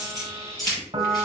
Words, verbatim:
(no speech)